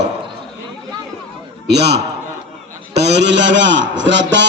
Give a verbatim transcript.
या तयारी लागा. श्रद्धा